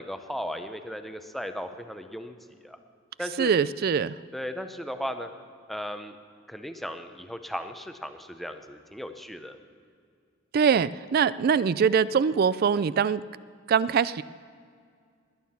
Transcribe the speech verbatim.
个号啊，因为现在这个赛道非常的拥挤啊。但是是是。对，但是的话呢，嗯，肯定想以后尝试尝试这样子，挺有趣的。对，那那你觉得中国风，你当刚开始